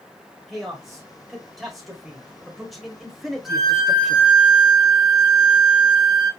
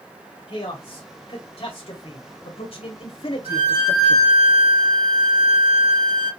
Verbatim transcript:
Chaos, catastrophe, approaching an infinity of destruction.